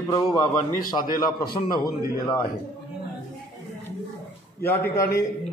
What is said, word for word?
प्रभू बाबांनी साधेला प्रसन्न होऊन दिलेला आहे। या ठिकाणी